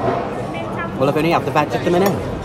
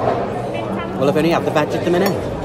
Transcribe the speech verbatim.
ولا ثانية عبد الفتاح شفت منها